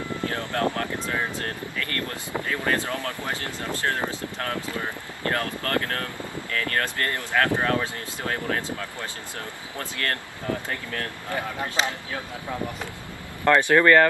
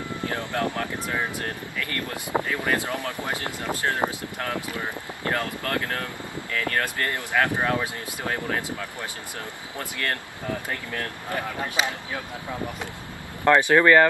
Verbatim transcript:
you know, about my concerns, and he was able to answer all my questions. I'm sure there were some times where, you know, I was bugging him, and, you know, it was after hours, and he was still able to answer my questions. So, once again, uh, thank you, man. Yeah, I, I appreciate it. Yep, no problem. All right, so here we have